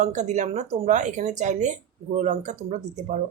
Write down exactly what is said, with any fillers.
লঙ্কা দিলাম না, তোমরা এখানে চাইলে গুঁড়ো লঙ্কা তোমরা দিতে পারো।